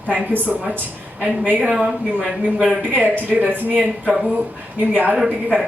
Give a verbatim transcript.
Thank you so much. And ಮೇಘನಾ ma'am ನಿಮ್ಮ ನಿಮ್ಗಳೊಟ್ಟಿಗೆ actually Rashmi and ಪ್ರಭು ನಿಮ್ಗೆ ಯಾರೊಟ್ಟಿಗೆ ಕರೆಕ್ಟ್